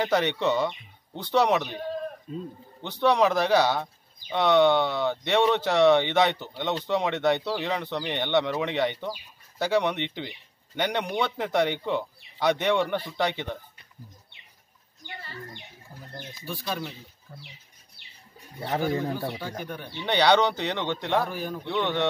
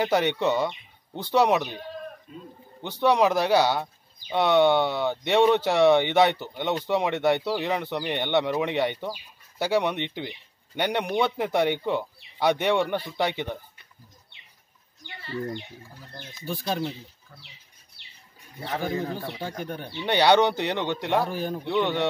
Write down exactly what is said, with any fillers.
ತಾರೀಕು ಉತ್ಸವ ಮಾಡಿದ್ವಿ. ಉತ್ಸವ ಮಾಡಿದಾಗ ದೇವರು ಚ ಇದಾಯಿತು, ಎಲ್ಲ ಉತ್ಸವ ಮಾಡಿದ್ದಾಯಿತು, ಈರಣ್ಣ ಸ್ವಾಮಿ ಎಲ್ಲ ಮೆರವಣಿಗೆ ಆಯಿತು, ತಗೊಂಬಂದು ಇಟ್ವಿ. ನೆನ್ನೆ ಮೂವತ್ತನೇ ತಾರೀಕು ಆ ದೇವರನ್ನ ಸುಟ್ಟಾಕಿದ್ದಾರೆ. ದುಷ್ಕರ್ಮಿಗಳು ಇನ್ನ ಯಾರು ಅಂತ ಏನೂ ಗೊತ್ತಿಲ್ಲ. ಇವರು